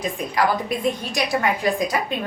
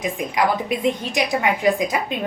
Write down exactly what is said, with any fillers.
silk আমাদের পেজে hit একটা ম্যাটেরিয়ালস, এটা